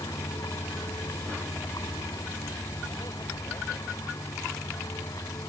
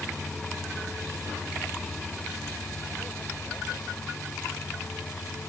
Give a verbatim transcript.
(no speech)